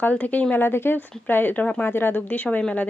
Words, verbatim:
সকাল থেকেই মেলা দেখে প্রায় মাঝরাত অবধি সবাই মেলা